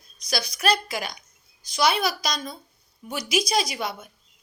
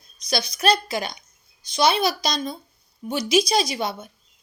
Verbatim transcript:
Subscribe करा. स्वामी भक्तांनो, बुद्धीच्या जीवावर.